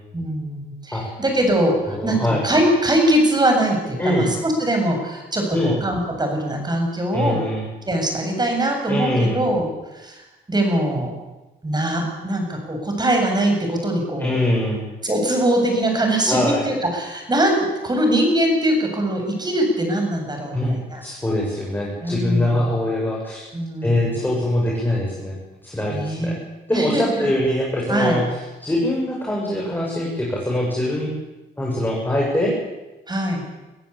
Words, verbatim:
うん。あ、だけど、なるほど、なんていうの、はい。かい解決はないっていうか、ま、うん。少しでもちょっとこううん。カンフォタブルな環境うんをうん。ケアしてあげたいなと思うけうん。ど、でも、ななんかこう答えがないってことにうこう、ん。絶望的な悲しみっはい。ていうか、なんこの人間っていうか、この生きるって何なんだろううん、みたいな。そうですよね。う自分の母ん。親が、うええ、ん。想像もできないですね。辛いですね。ね。でもおっしゃったように、やっぱりそはい。の、自分が感じる悲しみっていうか、その自分なんその、あえてはい。